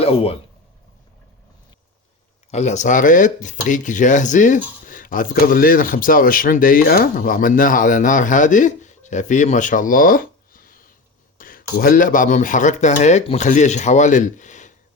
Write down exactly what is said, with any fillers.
الاول. هلا صارت الفريكة جاهزة. على فكرة ضلينا خمسة وعشرين دقيقة وعملناها على نار هادي، شايفين ما شاء الله. وهلا بعد ما حركتها هيك بنخليها شي حوالي